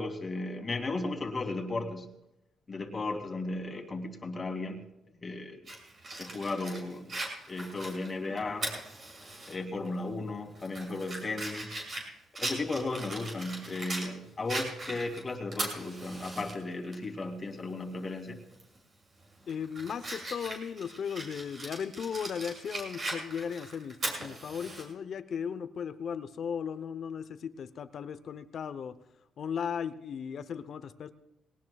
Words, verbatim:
eh, me, me gustan mucho los juegos de deportes, de deportes donde compites contra alguien. Eh, he jugado eh, juegos de N B A, eh, Fórmula uno, también juegos de tenis. Este tipo de juegos me gustan. Eh, ¿A vos qué, qué clase de juegos te gustan? Aparte de, de FIFA, ¿tienes alguna preferencia? Eh, más que todo a mí los juegos de, de aventura, de acción, llegarían a ser mis, mis favoritos, ¿no? Ya que uno puede jugarlo solo, no, no necesita estar tal vez conectado online y hacerlo con otras personas